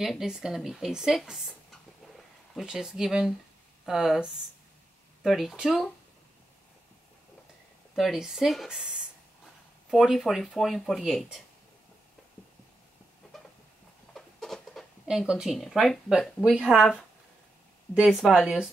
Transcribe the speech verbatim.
Here, this is going to be A six, which is given as thirty-two, thirty-six, forty, forty-four, and forty-eight. And continue, right? But we have these values